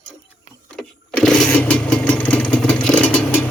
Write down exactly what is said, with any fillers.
(no speech)